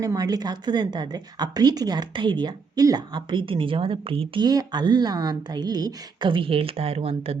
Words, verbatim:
ಮಾಡ್ಲಿಕ್ಕೆ ಆಗ್ತದೆ ಅಂತ ಆದರೆ ಆ ಪ್ರೀತಿಗೆ ಅರ್ಥ ಇದೆಯಾ? ಇಲ್ಲ, ಆ ಪ್ರೀತಿ ನಿಜವಾದ ಪ್ರೀತಿಯೇ ಅಲ್ಲ ಅಂತ ಇಲ್ಲಿ ಕವಿ ಹೇಳ್ತಾ ಇರುವಂಥದ್ದು.